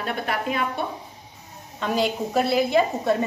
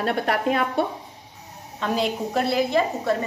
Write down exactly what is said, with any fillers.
खाना बताते हैं आपको। हमने एक कुकर ले लिया, कुकर में